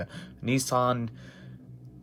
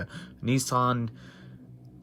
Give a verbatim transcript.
Nissan